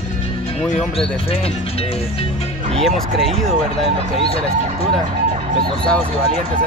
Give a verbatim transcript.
muy hombres de fe eh, y hemos creído, ¿verdad?, en lo que dice la Escritura, esforzados y valientes.